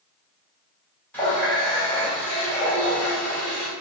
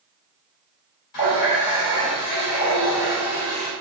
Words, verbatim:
(no speech)